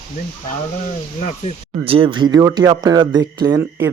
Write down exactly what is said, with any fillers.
যে ভিডিওটি আপনারা দেখলেন এর